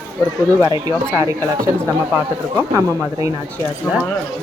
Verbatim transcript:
ஒரு புது variety of sari collections நம்ம பார்த்துட்ருக்கோம் நம்ம மதுரை நாச்சியாஸில்.